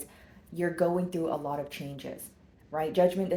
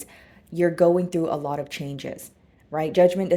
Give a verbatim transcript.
you're going through a lot of changes, right? Judgment